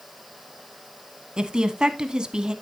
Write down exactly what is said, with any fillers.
If the effect of his behavior